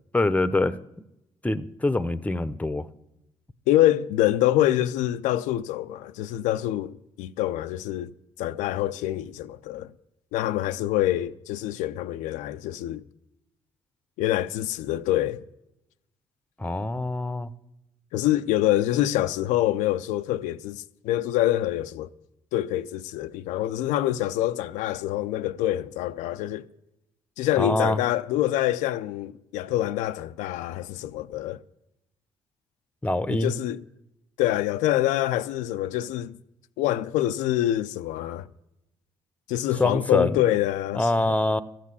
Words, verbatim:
对对对，这这种一定很多。因为人都会就是到处走嘛，就是到处移动啊，就是长大以后迁移什么的，那他们还是会就是选他们原来就是原来支持的队。哦，可是有的人就是小时候没有说特别支持，没有住在任何有什么队可以支持的地方，或者是他们小时候长大的时候那个队很糟糕，就是就像你长哦，大，如果在像亚特兰大长大啊，还是什么的，你就老鹰。是对啊，亚特兰大还是什么，就是万或者是什么啊就是黄蜂双城队啊，啊，